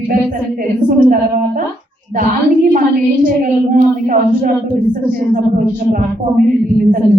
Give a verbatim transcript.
feedbacks అని తెలుసుకున్న తర్వాత దానికి మనం ఏం చేయగలము అని కౌన్సిలర్తో డిస్కస్ చేసినప్పుడు వచ్చిన ప్లాట్ఫామ్